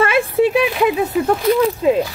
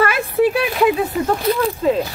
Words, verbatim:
ভাই সিগারেট খাইতেছে তো কি হয়েছে?